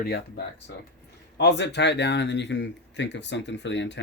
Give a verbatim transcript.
already at the back. So I'll zip tie it down, and then you can think of something for the antenna.